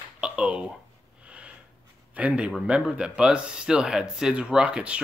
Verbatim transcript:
Uh-oh. Then they remembered that Buzz still had Sid's rocket